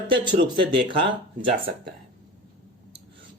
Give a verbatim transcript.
प्रत्यक्ष रूप से देखा जा सकता है।